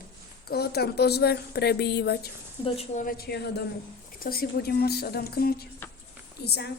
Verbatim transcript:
Koho tam pozve prebývať? Do človečieho domu. Kto si bude môcť odomknúť? Ty sám.